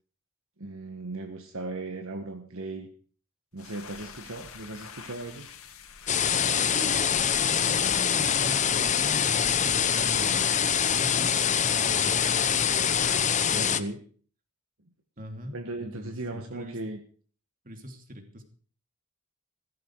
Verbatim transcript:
Mm, me gusta ver Auronplay. No sé, ¿te has escuchado? ¿Los has escuchado a ellos? Ok. Ajá, Entonces, entonces entonces digamos como digamos, que, por esos sus directos.